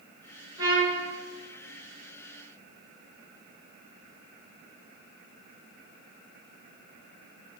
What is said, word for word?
(no speech)